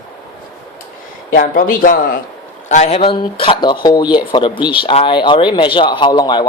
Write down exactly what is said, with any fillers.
Yeah, I'm probably gonna... I haven't cut the hole yet for the bridge. I already measured out how long I want